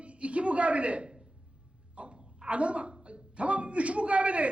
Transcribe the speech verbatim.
İki mukabele. Anladın mı? Tamam, üç mukabele.